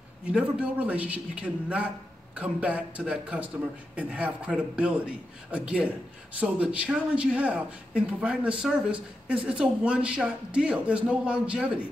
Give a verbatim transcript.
You never build relationship. You cannot come back to that customer and have credibility again. So the challenge you have in providing a service is it's a one-shot deal. There's no longevity.